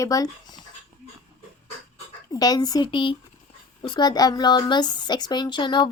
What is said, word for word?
table, density, उसके बाद abnormal expansion of